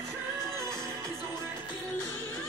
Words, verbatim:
(no speech)